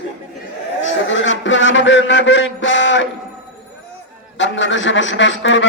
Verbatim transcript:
সুতরাং আপনারা আমাদের নাগরিক ভাই, আমরা দেশে বসবাস করবো।